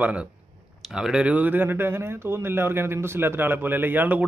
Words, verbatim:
പറഞ്ഞത്. അവരുടെ ഒരു ഇത് കണ്ടിട്ട് അങ്ങനെ തോന്നുന്നില്ല, അവർക്ക് അതിനകത്ത് ഇൻട്രസ്റ്റ് ഇല്ലാത്ത ഒരാളെ പോലെ, അല്ല ഇയാളുടെ കൂടെ